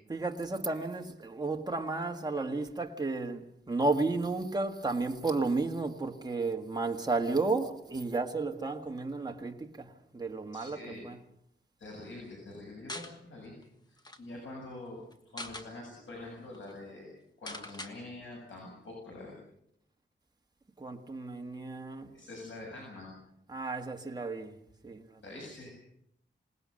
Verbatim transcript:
Fíjate, esa también es otra más a la lista que no vi nunca, también por lo mismo, porque mal salió y ya se lo estaban comiendo en la crítica de lo mala que fue. Sí, terrible, terrible. Yo tampoco la vi. Y ya cuando, cuando están así, por ejemplo, la de Quantumania, tampoco la vi. Quantumania. Esa es la de Ant-Man. Ah, esa sí la vi, sí. ¿La viste?